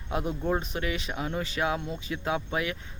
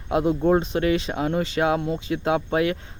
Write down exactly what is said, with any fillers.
ಅದು gold Suresh, Anusha, Mokshitha pi,